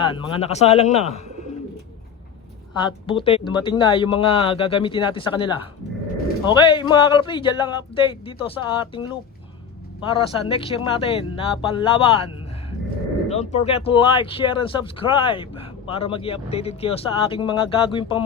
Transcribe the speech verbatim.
Yan, mga nakasalang na. At buti dumating na yung mga gagamitin natin sa kanila. Okay mga kalapati, dyan lang update dito sa ating loop para sa next year natin na panlaban. Don't forget to like, share and subscribe para maging updated kayo sa aking mga gagawin pang